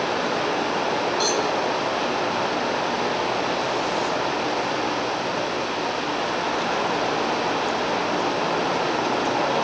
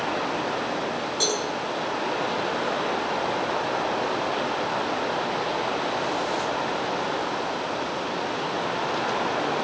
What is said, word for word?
(no speech)